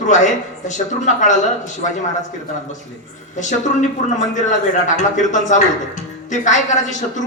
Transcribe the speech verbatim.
शत्रू आहे. त्या शत्रूंना कळालं की शिवाजी महाराज कीर्तनात बसले. त्या शत्रूंनी पूर्ण मंदिराला वेढा टाकला. कीर्तन चालू होतं. ते काय करायचे, शत्रू